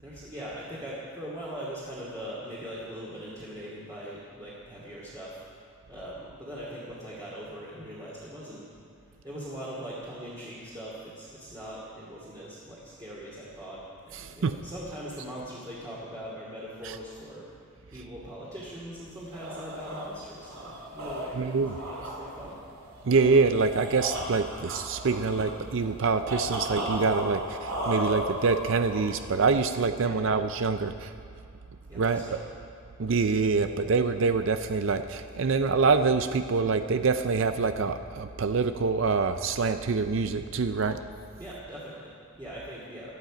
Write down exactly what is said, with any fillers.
There's, yeah, I think I, for a while I was kind of uh, maybe like a little bit intimidated by like heavier stuff, um, but then I think once I got over it and realized it wasn't, it was a lot of like tongue-in-cheek stuff. It's it's not, it wasn't as like scary as I thought. You know, sometimes the monsters they talk about are metaphors for evil politicians, and sometimes they're about monsters. Yeah, yeah, like I guess like speaking of like evil politicians, like you gotta like maybe like the dead Kennedys, but I used to like them when I was younger, right? Yeah, yeah, but they were they were definitely like, and then a lot of those people like they definitely have like a, a political uh, slant to their music too, right?